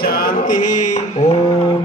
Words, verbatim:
शांति। ओम